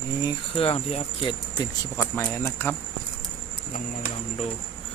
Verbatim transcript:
นี่เครื่องที่อัปเกรดเป็นคีย์บอร์ดใหม่นะครับลองมาลองดู